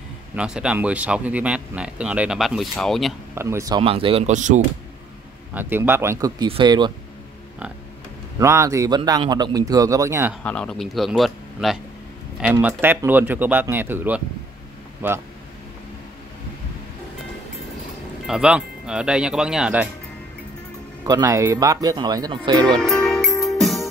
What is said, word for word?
nó sẽ là mười sáu xăng ti mét. Đấy, tức là đây là bát mười sáu nhá, bát mười sáu màng giấy gân cao su. Đấy, tiếng bát của anh cực kỳ phê luôn. Đấy. Loa thì vẫn đang hoạt động bình thường các bác nhá, hoạt động bình thường luôn. Đây, em test luôn cho các bác nghe thử luôn. Vâng. À, vâng, ở đây nha các bác nhá, đây. Con này bát biết là bánh rất là phê luôn.